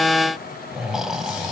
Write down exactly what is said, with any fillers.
(no speech)